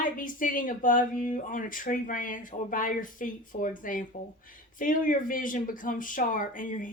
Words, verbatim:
Might be sitting above you on a tree branch or by your feet, for example. Feel your vision become sharp and your